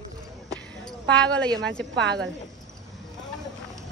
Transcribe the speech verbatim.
पागल हो यो मान्छे पागल